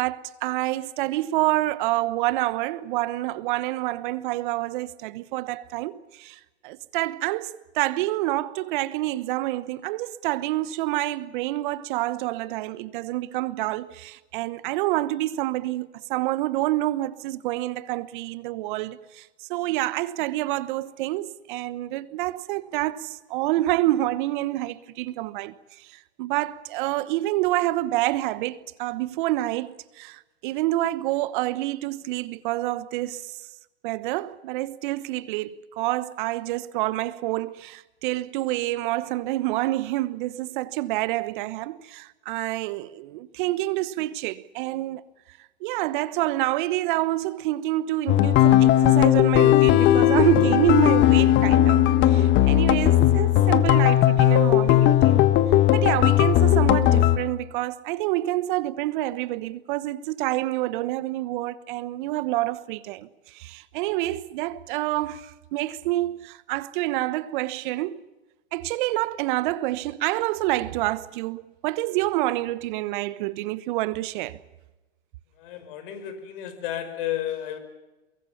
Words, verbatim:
But I study for uh, one hour, one one and one point five hours. I study for that time. Uh, Stud- I'm studying not to crack any exam or anything. I'm just studying so my brain got charged all the time. It doesn't become dull, and I don't want to be somebody, someone who don't know what's is going in the country, in the world. So yeah, I study about those things, and that's it. That's all my morning and night routine combined. But uh, even though I have a bad habit uh, before night, even though I go early to sleep because of this weather, but I still sleep late because I just scroll my phone till two a m or sometime one a m. This is such a bad habit I have. I thinking to switch it, and yeah, that's all. Nowadays, I'm also thinking to include some exercise on my routine because I'm gaining my weight kind of. Anyways, it's simple night routine and morning routine. But yeah, weekends are somewhat different because I think weekends are different for everybody because it's a time you don't have any work and you have a lot of free time. Anyways, that uh, makes me ask you another question. Actually, not another question. I would also like to ask you, what is your morning routine and night routine if you want to share? My morning routine is that uh, I